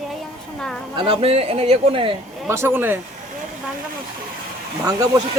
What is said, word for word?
আর আপনি এনে ইয়ে কোনে বাসা কোনে ভাঙ্গা বসি ভাঙ্গা বসি